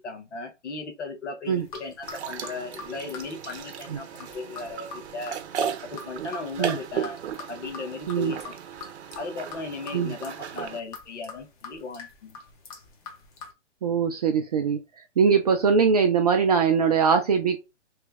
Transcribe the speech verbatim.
இருக்காங்க. நீ எதுக்கு அதுக்குள்ள போய் வீட்ல என்னத்த பண்ற? இதெல்லாம் இது மாரி பண்ணிட்டு என்ன பண்றீங்க வேற வீட்ல? அது பண்ணா நான் உணர்ந்துட்டேன் அப்படின்ற மாரி சொல்லிட்டேன். அதுக்கப்புறம் இனிமேல் இதெல்லாம் பண்ணாத, இது செய்யாதன்னு சொல்லி வாங்கினேன். ஓ! சரி, சரி. நீங்க இப்ப சொன்னீங்க, இந்த மாரி நான் என்னுடைய ஆசைய பீக்